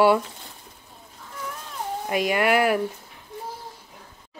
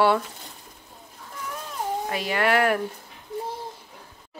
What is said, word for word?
Oh. Ayan.